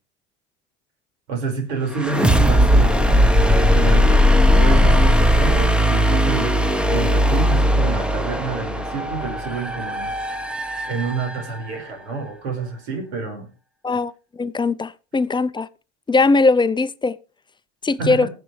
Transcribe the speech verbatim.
O sea, si te lo sirven es más pues es que está padre, porque no solo, como te ponen así como la taberna del desierto y te lo sirven como en, en una taza vieja, ¿no? O cosas así, pero... Oh, me encanta, me encanta. Ya me lo vendiste. Sí quiero.